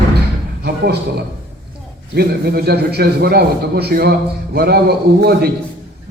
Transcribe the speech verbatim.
апостола. Він, він одержує через Вараву, тому що його Варава уводить